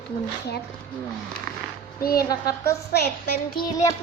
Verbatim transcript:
มันแคปนี่นะครับก็เสร็จเป็นที่เรียบ